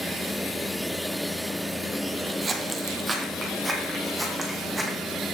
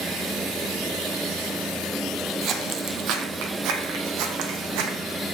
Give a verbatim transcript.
(no speech)